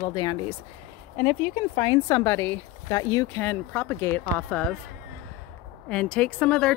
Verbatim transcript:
little dandies. And if you can find somebody that you can propagate off of and take some of their